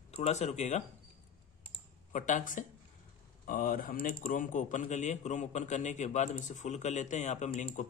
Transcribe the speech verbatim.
थोड़ा सा रुकेगा फटाक से। और हमने क्रोम को ओपन कर लिया। क्रोम ओपन करने के बाद हम इसे फुल कर लेते हैं। यहाँ पे हम लिंक को